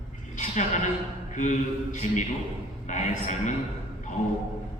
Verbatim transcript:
찾아가는 그 재미로 나의 삶은 더욱